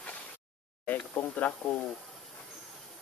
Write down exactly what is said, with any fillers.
Sayaកំពុងត្រាស់គូ